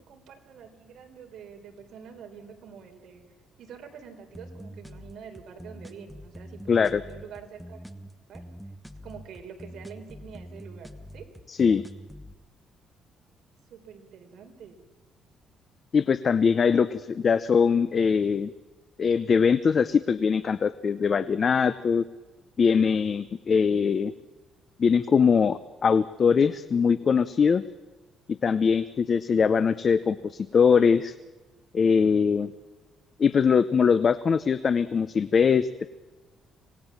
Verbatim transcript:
comparten así grandes de, de personas haciendo como el de, si son representativos como que me imagino del lugar de donde vienen, o sea, si claro. es un lugar cerca, ¿ver? Es como que lo que sea la insignia de ese lugar, ¿sí? Sí. Súper interesante. Y pues también hay lo que ya son eh, eh, de eventos así, pues vienen cantantes de vallenatos, vienen, eh, vienen como autores muy conocidos, y también se, se llama Noche de Compositores, eh, y pues lo, como los más conocidos también como Silvestre,